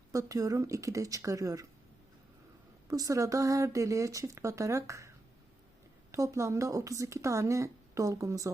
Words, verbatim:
batıyorum, iki de çıkarıyorum. Bu sırada her deliğe çift batarak toplamda otuz iki tane dolgumuz oldu.